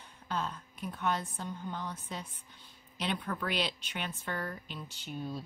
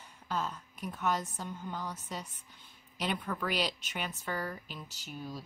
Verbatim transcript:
uh, can cause some hemolysis. Inappropriate transfer into